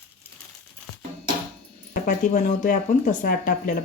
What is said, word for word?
चपाती बनवतोय आपण तसा आटा आपल्याला